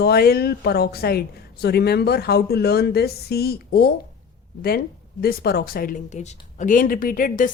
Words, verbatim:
soil peroxide. So remember how to learn this, C O, then this peroxide linkage. Again repeated, this